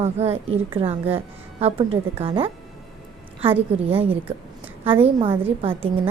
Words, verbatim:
இருக்கிறாங்க அப்படின்றதுக்கான அறிகுறியாக இருக்குது. அதே மாதிரி பார்த்திங்கன்னா